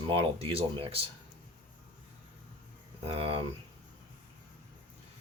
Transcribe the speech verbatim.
model diesel mix. Um,